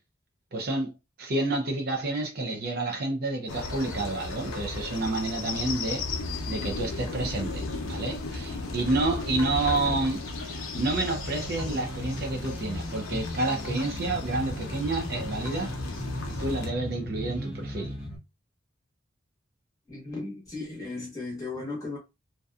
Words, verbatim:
pues son cien notificaciones que le llega a la gente de que tú has publicado algo. Entonces es una manera también de, de que tú estés presente, ¿vale? Y no, y no, no menosprecies la experiencia que tú tienes, porque cada experiencia, grande o pequeña, es válida. Tú la debes de incluir en tu perfil. Sí, este, qué bueno que lo